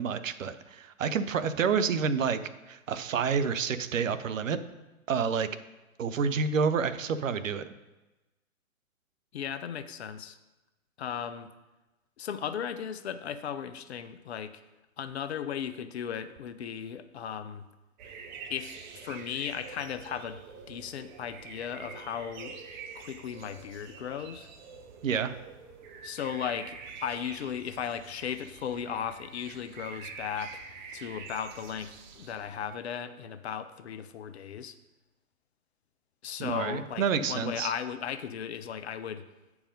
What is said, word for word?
much, but I can pro if there was even like a five or six day upper limit, uh, like overage you can go over, I could still probably do it. Yeah, that makes sense. Um, some other ideas that I thought were interesting, like another way you could do it would be um, if for me, I kind of have a decent idea of how quickly my beard grows. Yeah. So like I usually, if I like shave it fully off, it usually grows back to about the length that I have it at in about three to four days. So right. like that makes one sense. way I would I could do it is like I would